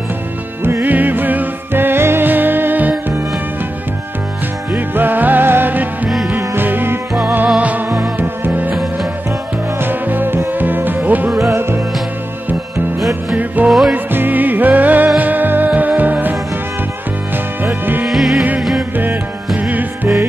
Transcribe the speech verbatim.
we will stand, divided we may fall. Oh brother, let your voice be heard, and hear your men to stay.